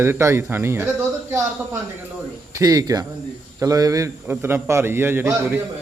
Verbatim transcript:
ਇਹਦੇ ਢਾਈ ਥਾਣੀ ਆ। ਇਹਦੇ ਦੁੱਧ ਚਾਰ ਤੋਂ ਪੰਜ ਕਿਲੋ ਹੋ ਜੂ। ਠੀਕ ਆ। ਚਲੋ ਇਹ ਵੀ ਉਤਨਾ ਭਾਰੀ ਆ ਜਿਹੜੀ ਪੂਰੀ।